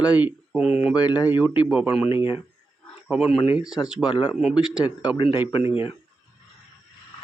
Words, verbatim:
உங்கள் மொபைலில் YouTube open பண்ணிங்க. ஓப்பன் பண்ணி சர்ச் பாரில் மொபிஸ்டெக் அப்படின்னு டைப் பண்ணிங்க.